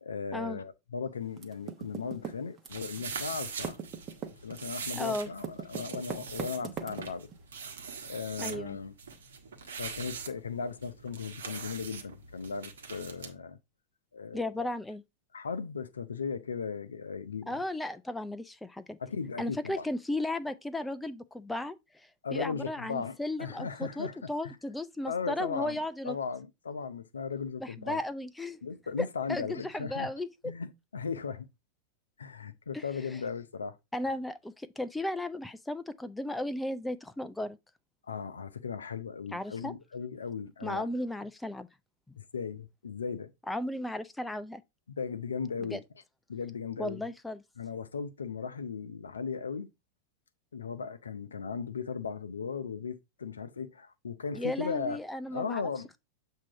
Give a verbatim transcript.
اه آه بابا كان يعني كنا بنقعد نتخانق بابا يقول لنا ساعه وساعه مثلا احنا اه وانا العب ساعه انا بعد ايوه فكانت كان لعبه اسمها سترونج هولد، كانت جميله جدا. كان لعبه آه دي آه عبارة عن ايه؟ حرب استراتيجيه كده جي- اه لا طبعا ماليش في الحاجات دي. اكيد انا اكيد فاكره طبعا. كان في لعبه كده راجل بقبعه بيبقى الرجل عباره عن القبعه سلم او خطوط وتقعد تدوس اه مسطره وهو طبعا يقعد ينط. طبعا طبعا اسمها رجل ذو بحبها القبعه، قوي لسه لسه عندي على بجد فكره. بحبها قوي. ايوه كانت لعبه جامده قوي الصراحه. انا وك- كان في بقى لعبه بحسها متقدمه قوي اللي هي ازاي تخنق جارك، اه على فكره حلوه قوي عارفها؟ قوي قوي قوي. ما انا عمري ما عرفت العبها، ازاي ازاي ده عمري ما عرفت العبها ده دي جامده قوي بجد بجد جامده قوي. والله خالص. انا وصلت لمراحل عاليه قوي، اللي هو بقى كان كان عنده بيت اربع ادوار وبيت مش عارف ايه، وكان في يا كده لهوي انا ما بعرفش اه